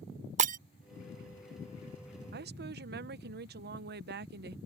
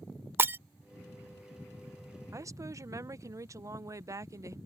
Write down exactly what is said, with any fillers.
I suppose your memory can reach a long way back into